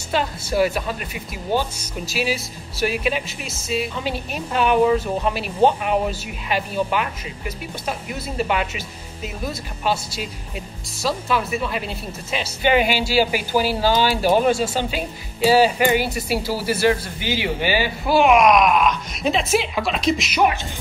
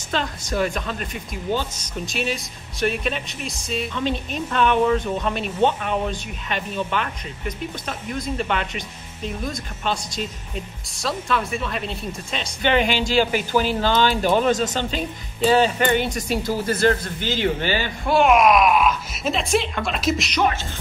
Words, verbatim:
So it's one hundred fifty watts continuous, so you can actually see how many amp hours or how many watt hours you have in your battery, because people start using the batteries, they lose capacity, and sometimes they don't have anything to test. Very handy. I paid twenty-nine dollars or something. Yeah, very interesting tool, deserves a video, man. Oh, and that's it. I'm gonna keep it short.